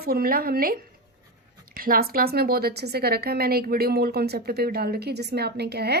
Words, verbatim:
formula हमने last class में बहुत अच्छे से कर रखा है, मैंने एक वीडियो मोल कॉन्सेप्ट पे भी डाल रखी है जिसमें आपने क्या है